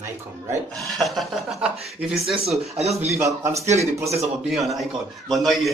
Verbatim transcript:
icon, right? If you say so, I just believe I'm, I'm still in the process of being an icon, but not yet.